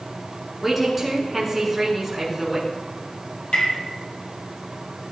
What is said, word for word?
We take two and see three newspapers a week.